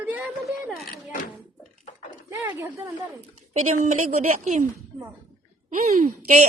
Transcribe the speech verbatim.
Dia naman dia na. Ayan. Dia, gihagdan ang dari. Pwede mo maligo dia, Kim. Ma. Hmm. Kay